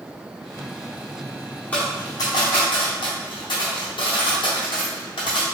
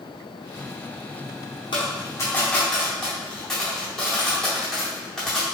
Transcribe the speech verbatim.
(no speech)